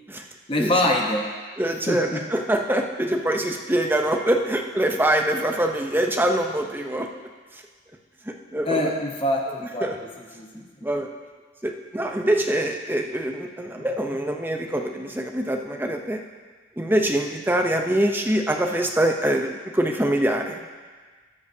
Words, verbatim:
Le faide. Eh certo, perché poi si spiegano le faide fra famiglie e c'hanno un motivo. Eh, infatti, infatti, sì, sì, sì. Vabbè. Sì. No, invece eh, a me non, non mi ricordo che mi sia capitato, magari a te, invece invitare amici alla festa eh, con i familiari.